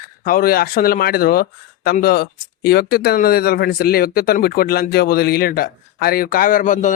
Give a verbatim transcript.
ಅವರು ಅಷ್ಟೊಂದೆಲ್ಲ ಮಾಡಿದ್ರು, ತಮ್ಮದು ಈ ವ್ಯಕ್ತಿತ್ವ ಅನ್ನೋದಿದಲ್ಲ ಫ್ರೆಂಡ್ಸ್, ಇಲ್ಲಿ ವ್ಯಕ್ತಿತ್ವನ ಬಿಟ್ಕೊಟ್ಟಿಲ್ಲ ಅಂತ ಹೇಳ್ಬೋದು ಇಲ್ಲಿ ಇಲ್ಲಿಂಟ. ಆದ್ರೆ ಇವ್ರು ಕಾವ್ಯಾರು ಬಂದು